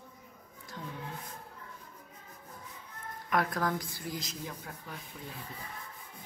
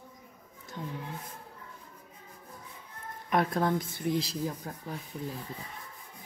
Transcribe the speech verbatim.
Tamam. Arkadan bir sürü yeşil yapraklar fırlıyor bir de.